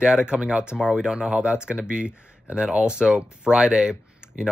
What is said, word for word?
data coming out tomorrow. We don't know how that's going to be. And then also Friday,